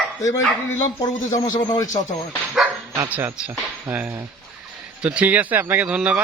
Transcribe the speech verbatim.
এই বাড়িটা নিলাম, পরবর্তী জন্মসভা নেওয়ার ইচ্ছা আছে আমার। আচ্ছা আচ্ছা, হ্যাঁ, তো ঠিক আছে, আপনাকে ধন্যবাদ।